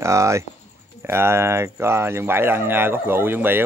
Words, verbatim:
Rồi à, có dân Bảy đang gót rượu chuẩn bị